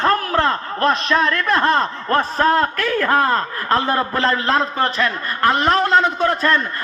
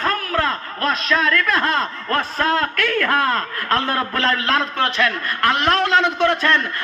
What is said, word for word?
খামরা ওয়া শারিবাহা ওয়া সাকিহা। আল্লাহ রাব্বুল আলামিন লানত করেছেন, আল্লাহও লানত করেছেন,